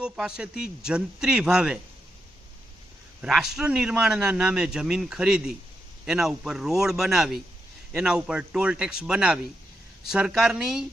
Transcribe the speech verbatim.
પાસેથી જંત્રી ભાવે રાષ્ટ્ર નિર્માણના નામે જમીન ખરીદી, એના ઉપર રોડ બનાવી, એના ઉપર ટોલ ટેક્સ બનાવી, સરકારની